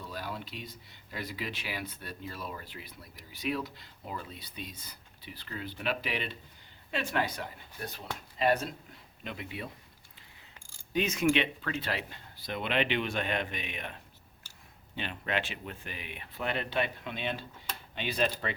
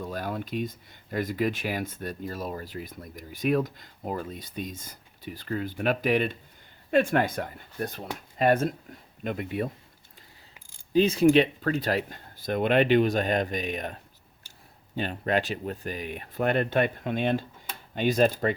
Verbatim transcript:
little Allen keys, there's a good chance that your lower has recently been resealed, or at least these two screws been updated. It's a nice sign. This one hasn't. No big deal. These can get pretty tight, so what I do is I have a uh, you know, ratchet with a flathead type on the end. I use that to break